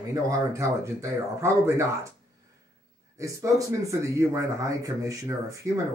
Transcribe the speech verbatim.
We know how intelligent they are. Probably not. A spokesman for the U N High Commissioner of Human